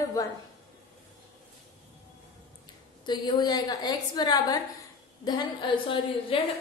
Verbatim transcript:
One. तो ये हो जाएगा x बराबर धन सॉरी ऋण